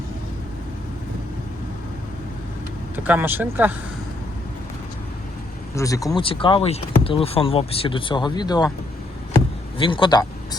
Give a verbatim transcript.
Така машинка. Друзі, кому цікавий, телефон в описі до цього відео. Він кода.